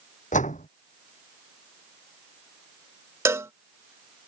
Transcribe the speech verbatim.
(no speech)